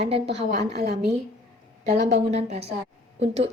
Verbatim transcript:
dan penghawaan alami dalam bangunan pasar. Untuk